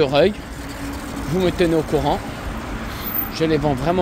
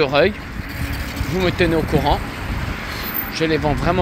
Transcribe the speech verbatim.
Reuil, vous me tenez au courant. Je les vends vraiment.